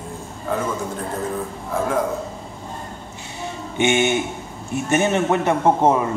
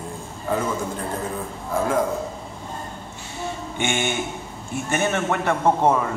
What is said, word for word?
Algo tendrían que haber hablado. Eh, y teniendo en cuenta un poco